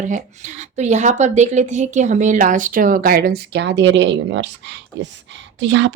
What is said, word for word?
है। तो यहाँ पर देख लेते हैं कि हमें लास्ट गाइडेंस क्या दे रहे हैं यूनिवर्स। यस, तो यहाँ